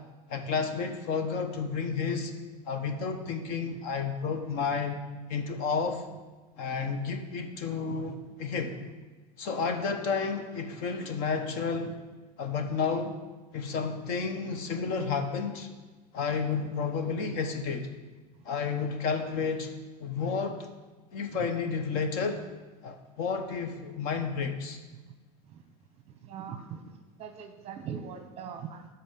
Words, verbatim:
A classmate forgot to bring his. Uh, without thinking, I brought mine into off and give it to him. So at that time, it felt natural. Uh, but now, if something similar happened, I would probably hesitate. I would calculate what if I need it later. Uh, what if mine breaks? Yeah, that's exactly what uh,